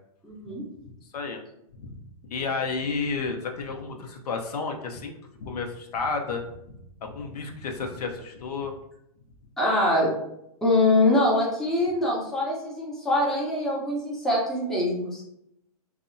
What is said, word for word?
Isso aí. E aí, já teve alguma outra situação que assim, que tu ficou meio assustada? Algum bicho que te ass- te assustou? Ah, hum, não, aqui não, só esses, in- só aranha e alguns insetos mesmos.